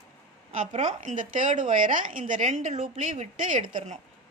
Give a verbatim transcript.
அப்புறம் இந்த தேர்டு ஒயரை இந்த ரெண்டு லூப்லேயும் விட்டு எடுத்துடணும்.